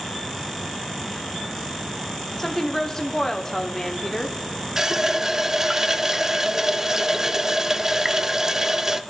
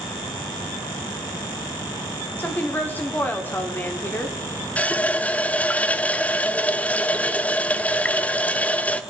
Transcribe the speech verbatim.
Something to roast and boil, tell the man, Peter.